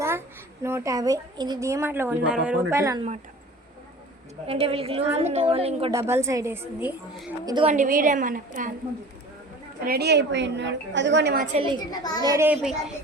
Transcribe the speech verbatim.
నూట యాభై ఇది డిమార్ట్లో వంద అరవై రూపాయలు అనమాట. అంటే వీళ్ళకి లూజ్ ఉన్న వాళ్ళు ఇంకో డబల్ సైడ్ వేసింది. ఇదిగోండి వీడే మన ప్రాన్ రెడీ అయిపోయి ఉన్నాడు. అదిగోండి మా చెల్లి రెడీ అయిపోయి